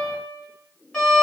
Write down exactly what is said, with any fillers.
(no speech)